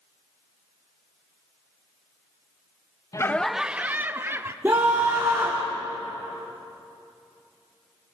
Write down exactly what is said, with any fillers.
(no speech)